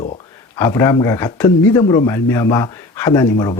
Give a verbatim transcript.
아브라함과 같은 믿음으로 말미암아 하나님으로부터